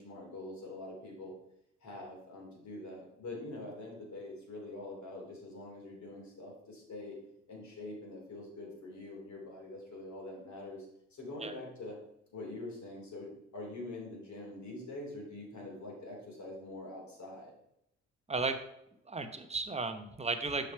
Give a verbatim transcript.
SMART goals that a lot of people have um, to do that. But, you know, at the end of the day, it's really all about just as long as you're doing stuff to stay in shape and that feels good for you and your body, that's really all that matters. So going yep. back to what you were saying, so are you in the gym these days, or do you kind of like to exercise more outside? I like, I just, um, well, I do like